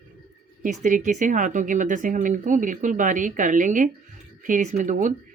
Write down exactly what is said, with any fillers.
इस तरीके से हाथों की मदद से हम इनको बिल्कुल बारीक कर लेंगे। फिर इसमें दूध